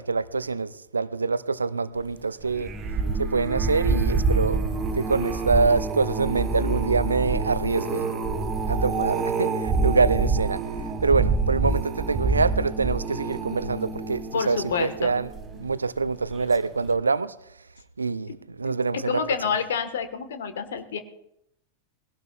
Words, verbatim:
que la actuación es tal vez de las cosas más bonitas que se pueden hacer, y espero que con estas cosas en mente algún día me arriesgue a tomar lugar en escena. Pero bueno, por el momento te tengo que dejar, pero tenemos que seguir conversando porque por supuesto muchas preguntas en el aire cuando hablamos y nos veremos. Es como que no alcanza, es como que no alcanza el tiempo.